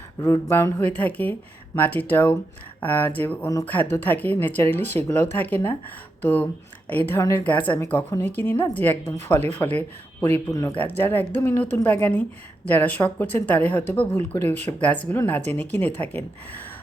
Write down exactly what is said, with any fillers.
Root bound হয়ে থাকে, মাটিটাও যে অনুখাদ্য থাকে ন্যাচারালি সেগুলোও থাকে না। তো এই ধরনের গাছ আমি কখনোই কিনি না যে একদম ফলে ফলে পরিপূর্ণ গাছ। যারা একদমই নতুন বাগানি, যারা শখ করছেন তারাই হয়তো বা ভুল করে ওইসব গাছগুলো না জেনে কিনে থাকেন।